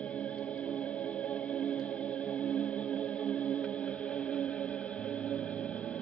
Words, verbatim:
(no speech)